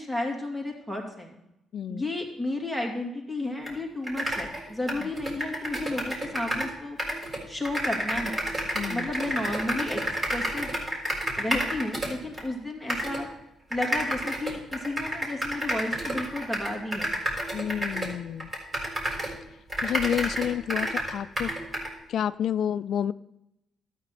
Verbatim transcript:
शायद जो मेरे थॉट्स हैं, हुँ। ये मेरी आइडेंटिटी है एंड ये टू मच है। ज़रूरी नहीं है कि मुझे लोगों के सामने इसको शो करना है। हुँ। मतलब मैं नॉर्मली एक्सप्रेसिव रहती हूँ, लेकिन उस दिन ऐसा लगा जैसे कि किसी ने ना जैसे मेरी वॉइस को बिल्कुल दबा दी है। हुँ। तो जब ये इंसिडेंट हुआ तो आपको क्या आपने वो मोमेंट